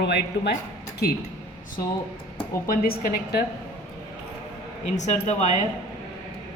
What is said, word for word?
provide to my kit. So open this connector, insert the wire,